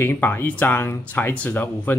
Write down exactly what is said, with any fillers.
请把一张材质的五分